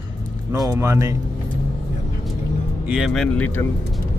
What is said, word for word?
No money. E M N little.